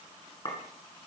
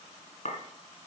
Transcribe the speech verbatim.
(no speech)